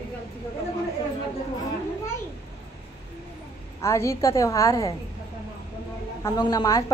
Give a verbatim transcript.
आज ईद का त्योहार है, हम लोग नमाज